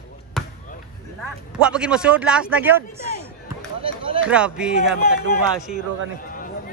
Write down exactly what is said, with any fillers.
Wa pagin mo sud last na gyud. Grabe ha makaduha zero kani.